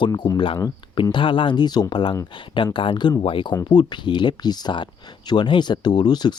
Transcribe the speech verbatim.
คนกลุ่มหลังเป็นท่าล่างที่ทรงพลังดังการเคลื่อนไหวของพูดผีและปีศาจชวนให้ศัตรูรู้สึก